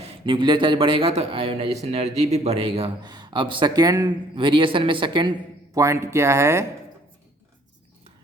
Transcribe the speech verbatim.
Nuclear charge बढ़ेगा तो ionisation energy भी बढ़ेगा। अब सेकेंड वेरिएशन में सेकेंड पॉइंट क्या है,